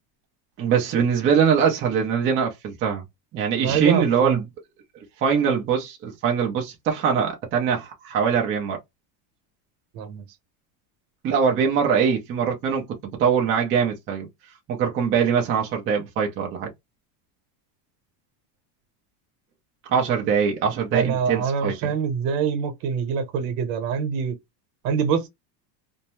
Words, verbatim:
بس بالنسبة لي أنا الأسهل لأن أنا دي أنا قفلتها. يعني انا عايز إيشين اللي اعرف هو اه. ال- الفاينل بوس الفاينل بوس بتاعها أنا قتلني ح- حوالي أربعين مرة. اللهم صل. لا، أربعين مرة إيه، في مرات منهم كنت بطول معاه جامد، فممكن أكون بقالي مثلا عشر دقايق بفايت ولا حاجة. عشر دقايق عشر دقايق انا انتنس انا مش فايتنج. فاهم ازاي ممكن يجي لك خلق كده. انا عندي عندي بص،